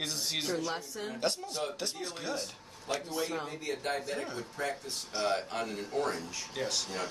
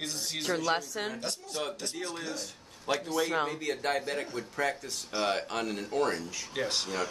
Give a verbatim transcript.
He's a seasoned your lesson. That smells, so that smells good. Is, like the way maybe a diabetic would practice uh, on an orange. Yes. You know,